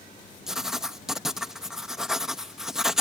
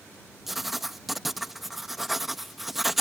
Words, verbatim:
(no speech)